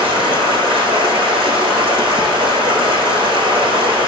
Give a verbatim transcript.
(no speech)